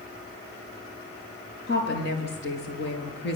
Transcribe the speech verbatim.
Papa never stays away on Christmas.